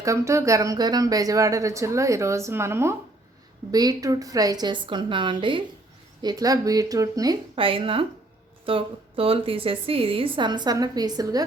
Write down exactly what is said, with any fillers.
Welcome to garam garam Bezawada రుచుల్లో ఈరోజు మనము beetroot fry చేసుకుంటున్నామండి. ఇట్లా బీట్రూట్ని పైన తో తోలు తీసేసి ఇది సన్న సన్న పీసులుగా